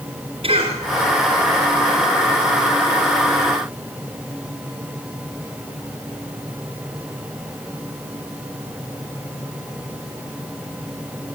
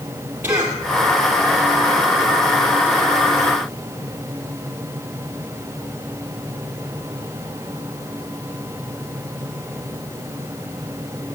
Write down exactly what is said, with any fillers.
(no speech)